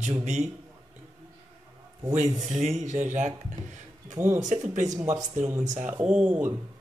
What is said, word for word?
Juby, Wesley, Jean-Jacques. Bon, c'est tout plaisir pour moi de voir ça. Oh!